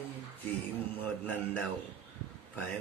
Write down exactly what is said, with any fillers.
chỉ một lần đầu phải